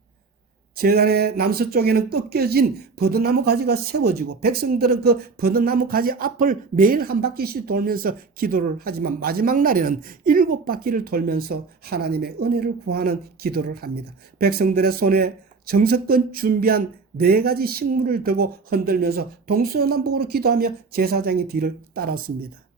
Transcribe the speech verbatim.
제단의 남서쪽에는 꺾여진 버드나무 가지가 세워지고 백성들은 그 버드나무 가지 앞을 매일 한 바퀴씩 돌면서 기도를 하지만 마지막 날에는 일곱 바퀴를 돌면서 하나님의 은혜를 구하는 기도를 합니다. 백성들의 손에 정석껏 준비한 네 가지 식물을 들고 흔들면서 동서남북으로 기도하며 제사장의 뒤를 따랐습니다.